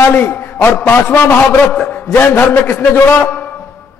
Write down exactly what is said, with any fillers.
और पांचवा महाव्रत जैन धर्म में किसने जोड़ा?